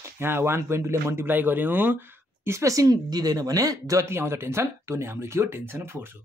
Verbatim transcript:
यहाँ one point two ले multiply गर्यौं स्पेसिङ दिदैन भने जति आउँछ टेन्सन त्यो नै हाम्रो के हो टेन्सन फोर्स हो